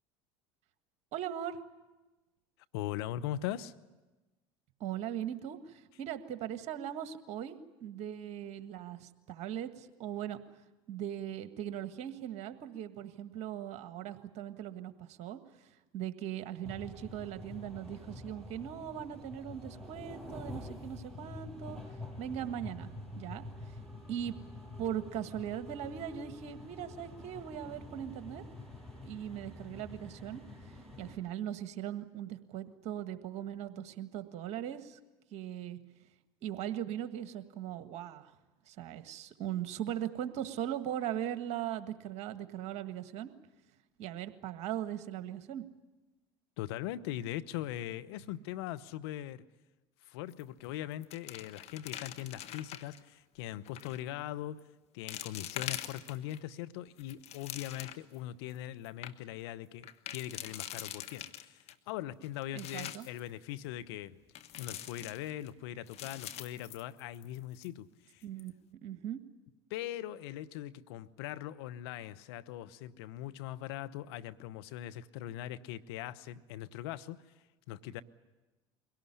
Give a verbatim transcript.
Hola amor, Hola amor, ¿cómo estás? hola, bien, ¿y tú? Mira, ¿te parece hablamos hoy de las tablets o bueno, de tecnología en general? Porque, por ejemplo, ahora justamente lo que nos pasó, de que al final el chico de la tienda nos dijo así como que no, van a tener un descuento de no sé qué, no sé cuánto, vengan mañana, ¿ya? Y por casualidad de la vida yo dije, mira, ¿sabes qué? Voy a ver por internet y me descargué la aplicación. Y al final nos hicieron un descuento de poco menos doscientos dólares, que igual yo opino que eso es como, wow, o sea, es un súper descuento solo por haberla descargado, descargado la aplicación y haber pagado desde la aplicación. Totalmente, y de hecho eh, es un tema súper fuerte porque obviamente eh, la gente que está en tiendas físicas tiene un costo agregado, tienen comisiones correspondientes, ¿cierto? Y obviamente uno tiene en la mente la idea de que tiene que salir más caro por tienda. Ahora las tiendas obviamente tienen Exacto. el beneficio de que uno los puede ir a ver, los puede ir a tocar, los puede ir a probar ahí mismo in situ. Mm, ujú. Pero el hecho de que comprarlo online sea todo siempre mucho más barato, hayan promociones extraordinarias que te hacen, en nuestro caso, nos quitan.